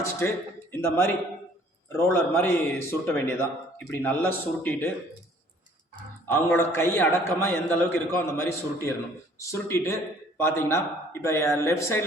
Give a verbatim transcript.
வச்சுட்டு இந்த மாதிரி ரோலர் மாதிரி சுருட்ட வேண்டியதான். இப்படி நல்லா சுருட்டிட்டு அவங்களோட கை அடக்கமாக எந்த அளவுக்கு இருக்கோ அந்த மாதிரி சுருட்டிடணும். சுருட்டிட்டு பார்த்தீங்கன்னா இப்போ லெஃப்ட் சைடில்